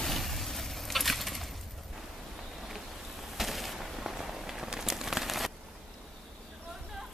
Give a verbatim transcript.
(no speech)